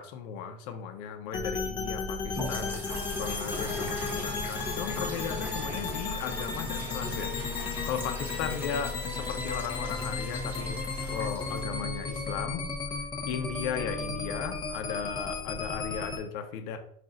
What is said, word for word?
semua semuanya mulai dari India, Pakistan, Bangladesh, itu perbedaannya semuanya di agama dan ras ya. Kalau Pakistan dia seperti orang-orang Arya tapi oh, agamanya Islam. India ya India ada ada Arya, ada Dravida,